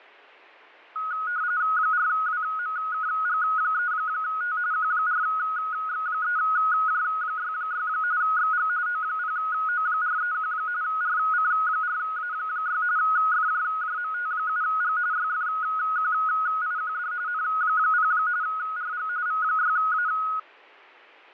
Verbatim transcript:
(no speech)